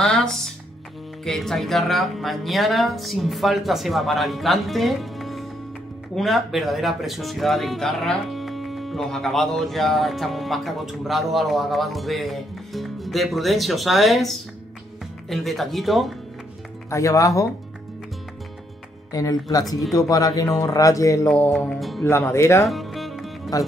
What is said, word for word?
más. Que esta guitarra mañana sin falta se va para Alicante. Una verdadera preciosidad de guitarra. Los acabados ya estamos más que acostumbrados a los acabados de, de Prudencio Sáez. El detallito ahí abajo en el plastiquito para que no raye lo, la madera.